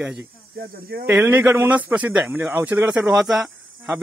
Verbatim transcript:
तेलणी गड म्हणूनच प्रसिद्ध आहे. म्हणजे औषधगड रोहाचा